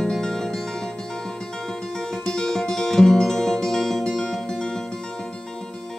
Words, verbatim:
(no speech)